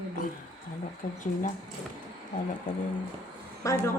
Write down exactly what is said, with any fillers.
Ada kerja lah. Ada kerja. Ada